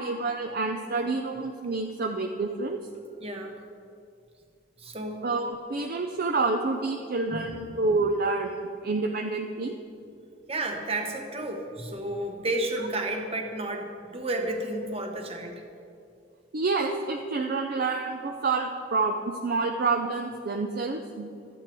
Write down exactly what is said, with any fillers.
table and study rooms makes a big difference. Yeah. So, Uh, parents should also teach children to learn independently. yeah, that's it true. So they should guide but not do everything for the child. Yes, if children learn to solve prob- small problems themselves,